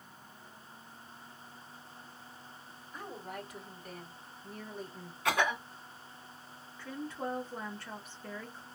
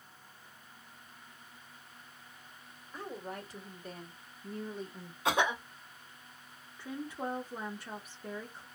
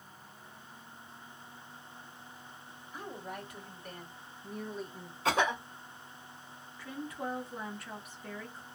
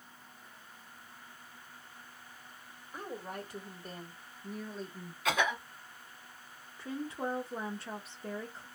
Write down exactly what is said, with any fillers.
I will write to him then, nearly in trim twelve lamb chops, very